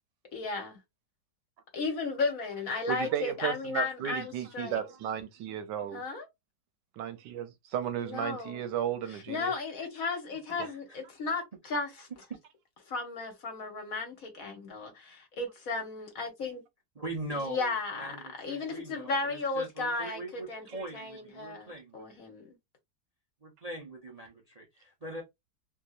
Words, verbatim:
Yeah. Even women, I Would like you date it. a person I mean, that's I'm, really I'm geeky straight. That's ninety years old? Huh? ninety years? Someone who's no. ninety years old and a genius? No, it, it has, it has, it's not just from a, from a romantic angle. It's, um, I think, we know. Yeah, even if it's know. a very it's old guy, we, we, I could entertain her or him. We're playing with your mango tree. But uh,